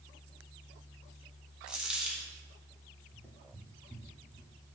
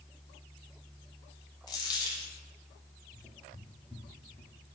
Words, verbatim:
(no speech)